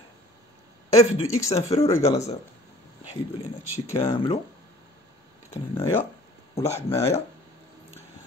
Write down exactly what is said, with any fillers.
اف دو اكس انفيريور ايكال زيرو. نحيدو لينا هادشي كاملو اللي كان هنايا، ولاحظ معايا